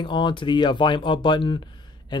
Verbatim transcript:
on to the uh, volume up button, and